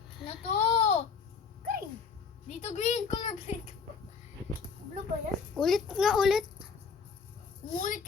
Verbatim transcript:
Ano to? Green. Dito green color plate. Blue ba yan? Ulit nga ulit. Ulit